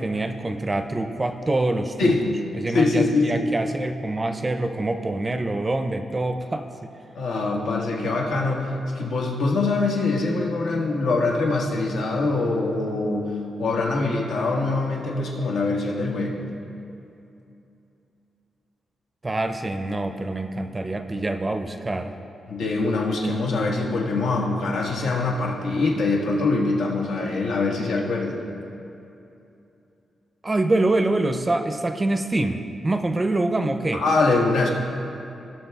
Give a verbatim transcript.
tenía el contratruco a todos los trucos. Sí, ese man sí, ya sí, sabía sí, qué sí. hacer, cómo hacerlo, cómo ponerlo, dónde, todo, parce. Ah, parce, qué bacano. Es que vos, vos no sabes si de ese juego habrán- lo habrán remasterizado o, o habrán habilitado nuevamente, pues, como la versión del juego. Parce, no, pero me encantaría pillar, voy a buscar. De una, busquemos a ver si volvemos a jugar, así sea una partidita, y de pronto lo invitamos a él, a ver si se acuerda. Ay, velo, velo, velo, está, está aquí en Steam. Vamos a comprarlo y lo jugamos, ¿o qué? Ah, de una.